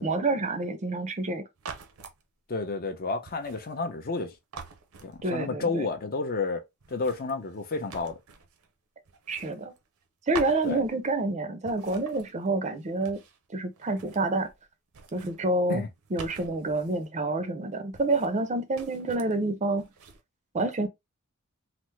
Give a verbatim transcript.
模特啥的也经常吃这个。对对对，主要看那个升糖指数就行。像什么粥啊，这都是这都是升糖指数非常高的。是的，其实原来没有这概念，在国内的时候感觉就是碳水炸弹，就是粥，又是那个面条什么的，特别好像像天津之类的地方，完全